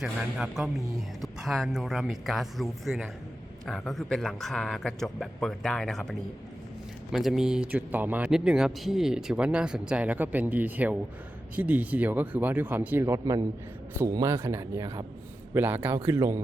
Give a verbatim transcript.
จากนั้นครับก็มีตัวพาโนรามิกก๊าซรูฟด้วยนะอ่าก็คือเป็นหลังคากระจกแบบเปิดได้นะครับอันนี้มันจะมีจุดต่อมานิดนึงครับที่ถือว่าน่าสนใจแล้วก็เป็นดีเทลที่ดีทีเดียวก็คือว่าด้วยความที่รถมันสูงมากขนาดนี้ครับเวลาก้าวขึ้นลง